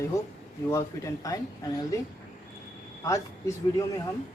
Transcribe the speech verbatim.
I hope you all fit and fine and healthy. आज इस video में हम